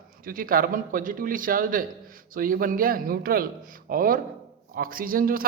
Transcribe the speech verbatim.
क्योंकि carbon positively charge है, सो ये बन गया न्यूट्रल। और ऑक्सीजन जो था